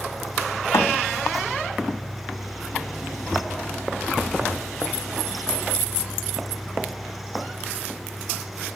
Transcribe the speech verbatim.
(no speech)